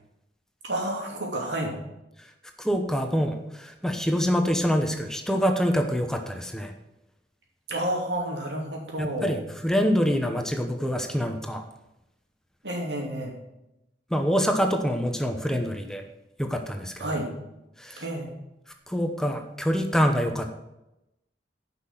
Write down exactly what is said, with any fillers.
ああ、福岡、はい。福岡も、まあ、広島と一緒なんですけど、人がとにかく良かったですね。ああ、なるほやっぱりど。フレンドリーな街が僕が好きなのか、ええ、ええ、まあ、大阪とかももちろんフレンドリーで良かったんですけど、はい。ええ、福岡、距離感が良かった。